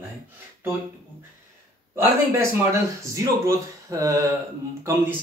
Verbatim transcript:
है। तो earning based model zero growth companies